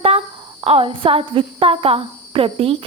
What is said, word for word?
और सात्विकता का प्रतीक